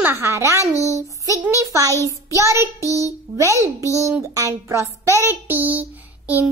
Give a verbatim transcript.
Maharani signifies purity, well-being and prosperity